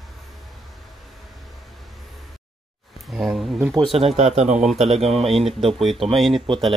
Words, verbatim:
Ayan. Dun po sa nagtatanong kung talagang mainit daw po ito. Mainit po talaga.